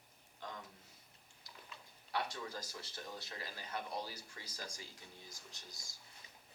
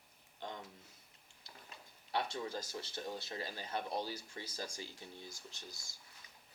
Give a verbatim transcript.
Um, afterwards I switched to Illustrator, and they have all these presets that you can use, which is